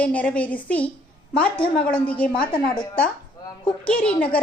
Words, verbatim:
ನೆರವೇರಿಸಿ ಮಾಧ್ಯಮಗಳೊಂದಿಗೆ ಮಾತನಾಡುತ್ತಾ ಹುಕ್ಕೇರಿ ನಗರ